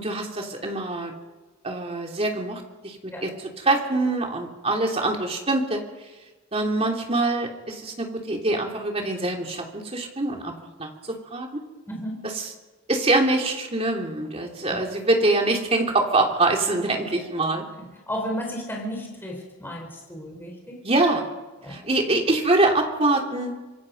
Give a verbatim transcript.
Du hast das immer, äh, sehr gemocht, dich mit Ja. ihr zu treffen und alles andere stimmte, dann manchmal ist es 'ne gute Idee, einfach über denselben Schatten zu springen und einfach nachzufragen. Mhm. Das ist ja nicht schlimm. Das äh, sie wird dir ja nicht den Kopf abreißen, denke ich mal. Nein. Auch wenn man sich dann nicht trifft, meinst du, richtig? Ja, Ja. i i ich würde abwarten